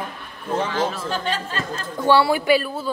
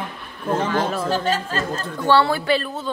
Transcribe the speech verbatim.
Jugaba muy peludo.